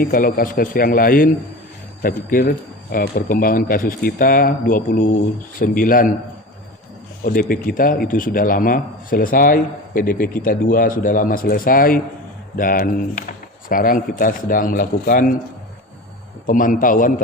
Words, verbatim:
Kalau kasus-kasus yang lain, saya pikir uh, perkembangan kasus kita dua puluh sembilan O D P kita itu sudah lama selesai, P D P kita dua sudah lama selesai, dan sekarang kita sedang melakukan pemantauan